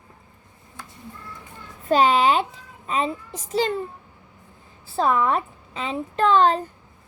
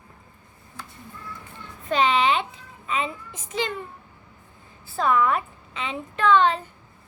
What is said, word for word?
fat and slim, short and tall.